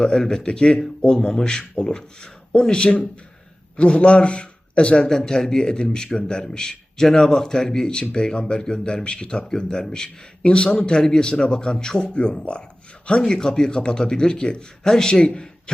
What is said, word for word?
elbette ki olmamış olur. Onun için ruhlar ezelden terbiye edilmiş, göndermiş. Cenab-ı Hak terbiye için peygamber göndermiş, kitap göndermiş. İnsanın terbiyesine bakan çok yön var. Hangi kapıyı kapatabilir ki? Her şey